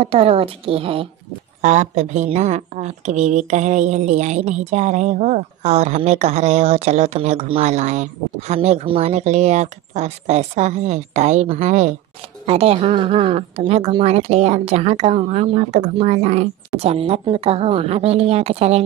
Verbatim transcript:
तो रोज की है। आप भी ना, आपकी बीवी कह रही है लिया ही नहीं जा रहे हो और हमें कह रहे हो चलो तुम्हें घुमा लाएं। हमें घुमाने के लिए आपके पास पैसा है, टाइम है? अरे हाँ हाँ, तुम्हें घुमाने के लिए आप जहाँ कहो वहाँ हम आपको घुमा लाएं। जन्नत में कहो वहाँ भी लिया के चलेंगे।